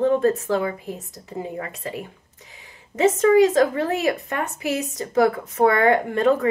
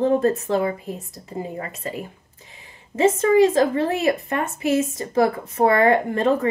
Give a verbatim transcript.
a little bit slower paced than New York City. This story is a really fast-paced book for middle grade